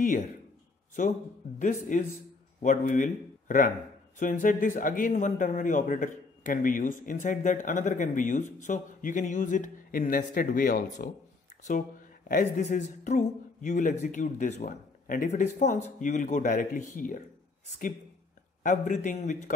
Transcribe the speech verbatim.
here. So this is what we will run. So inside this again one ternary operator can be used. Inside that another can be used. So you can use it in nested way also. So as this is true, you will execute this one. And if it is false, you will go directly here. Skip everything which